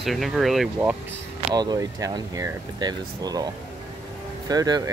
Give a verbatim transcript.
So I've never really walked all the way down here, but they have this little photo area.